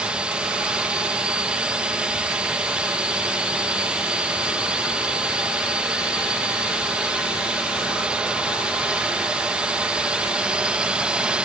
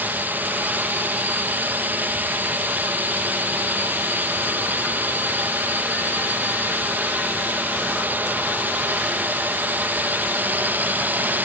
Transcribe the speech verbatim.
(no speech)